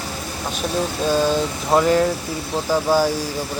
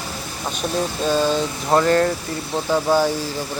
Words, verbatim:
আসলে ঝড়ের তীব্রতা বা এই